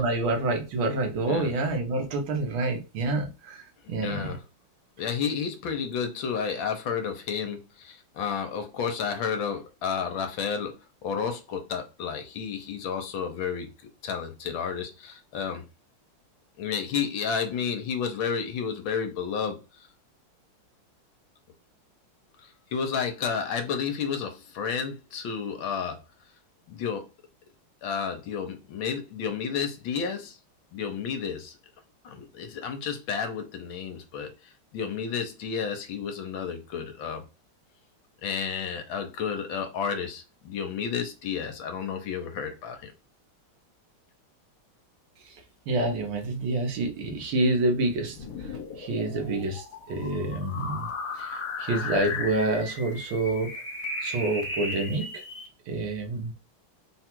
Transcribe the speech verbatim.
You are right. You are right. Oh yeah, you are totally right. Yeah, yeah. Yeah. Yeah, he, he's pretty good too. I, I've heard of him. Uh, of course, I heard of uh, Rafael Orozco. That like he he's also a very g- talented artist. Um, yeah, he I mean he was very he was very beloved. He was like uh, I believe he was a friend to uh, Dio uh, Diomed- Diomedes Diaz. Diomedes. Um, it's, I'm just bad with the names, but Diomedes Diaz. He was another good uh, and a good uh, artist. Diomedes Diaz. I don't know if you ever heard about him. Yeah, Diomedes Diaz. He, he is the biggest. He is the biggest. Um, his life was also so polemic. Um,